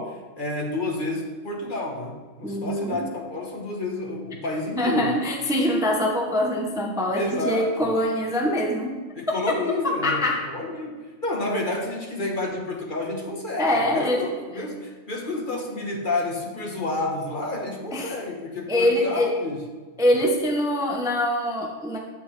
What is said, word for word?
é duas vezes Portugal, né? Só a cidade de São Paulo são duas vezes o, o país inteiro. Se juntar só a população de São Paulo, a gente Exato. coloniza mesmo. E coloniza, né? Não, na verdade, se a gente quiser invadir Portugal, a gente consegue. É, mesmo, mesmo, mesmo com os nossos militares super zoados lá, a gente consegue. Porque Ele, Portugal, ele- eles que não, não, não